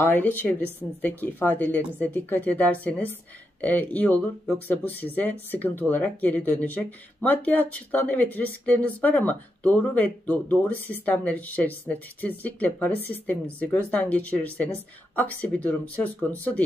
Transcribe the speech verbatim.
aile çevresinizdeki ifadelerinize dikkat ederseniz e, iyi olur. Yoksa bu size sıkıntı olarak geri dönecek. Maddi açıdan evet riskleriniz var ama doğru ve do doğru sistemler içerisinde titizlikle para sisteminizi gözden geçirirseniz aksi bir durum söz konusu değil.